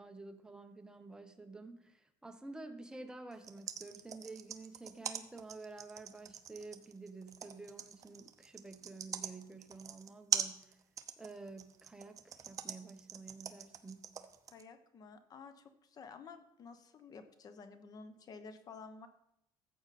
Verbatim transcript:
Dağcılık falan filan başladım. Aslında bir şey daha başlamak istiyorum. Senin de ilgini çekerse ona beraber başlayabiliriz. Tabii onun için kışı beklememiz gerekiyor, şu an olmaz da. Ee, kayak yapmaya başlamaya ne dersin? Kayak mı? Aa çok güzel ama nasıl yapacağız? Hani bunun şeyleri falan var.